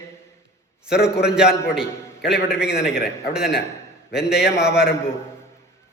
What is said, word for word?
சிறு குறிஞ்சான் பொடி கேள்விப்பட்டிருப்பீங்கன்னு நினைக்கிறேன். அப்படி தானே? வெந்தயம், ஆவாரம் பூ,